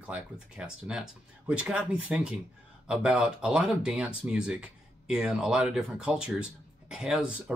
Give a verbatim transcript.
clack with the castanets, which got me thinking about a lot of dance music in a lot of different cultures has